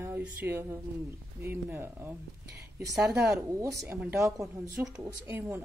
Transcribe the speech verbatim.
یُس یہِ ییٚمہِ یُس سردار اوس یِمن ڈاکوَن ہُنٛد زیُٹھ اوس أمۍ ووٚن